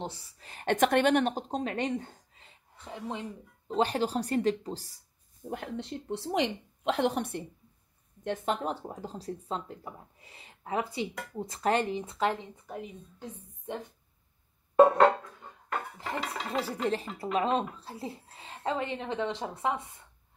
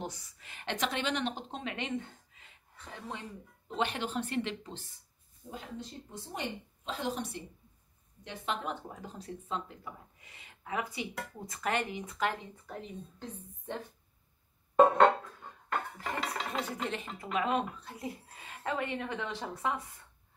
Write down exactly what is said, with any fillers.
ونص. تقريبا انا نقدكم عليه المهم واحد وخمسين ديال بوس، واحد ماشي بوس، المهم واحد وخمسين ديال السنتيمتر، واحد وخمسين سنتيم طبعا عرفتي. وتقالين تقالين تقالين بزاف. بحال الدراجه ديالي حين نطلعوهم خليه اوالينا هذا واش رصاص